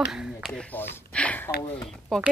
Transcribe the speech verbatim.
Bỏ cái